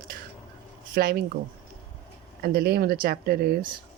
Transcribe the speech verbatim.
Flamingo. And the name of the chapter is